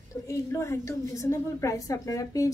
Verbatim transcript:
তো এইগুলো একদম রিজনেবল প্রাইসে আপনারা পেয়ে